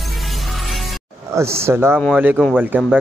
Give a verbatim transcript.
अस्सलामुअलैकुम, welcome back.